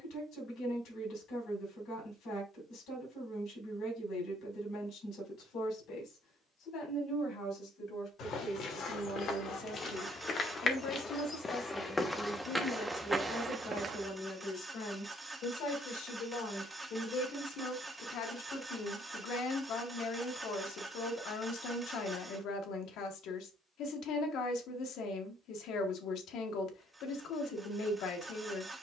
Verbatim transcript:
Architects are beginning to rediscover the forgotten fact that the stud of a room should be regulated by the dimensions of its floor space, so that in the newer houses the dwarf bookcase is no longer a necessity, and embraced in Missus Leslie, and improved Nancy, as advised by one of his friends, precisely she belonged. In the bacon smoke, the cabbage perfume, the grand Wagnerian chorus of furled ironstone china and rattling casters. His satanic eyes were the same, his hair was worse tangled, but his clothes had been made by a tailor.